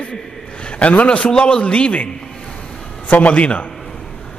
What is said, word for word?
And when Rasulullah was leaving for Medina,